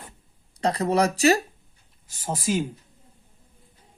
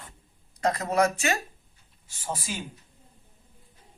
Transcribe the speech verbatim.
তাকে বলা হচ্ছে সসীম।